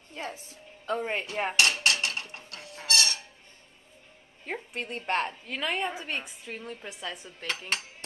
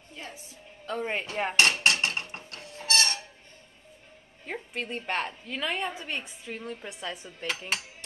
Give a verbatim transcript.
Yes. Oh, right, yeah. You're really bad. You know you have to be extremely precise with baking.